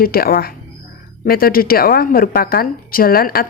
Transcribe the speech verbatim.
dakwah. Metode dakwah merupakan jalan atau